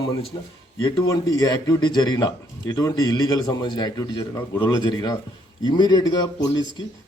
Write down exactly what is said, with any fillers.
సంబంధించిన ఎటువంటి యాక్టివిటీ జరిగినా, ఎటువంటి ఇల్లీగల్ సంబంధించిన యాక్టివిటీ జరిగినా, గొడవలు జరిగినా ఇమీడియట్గా పోలీస్కి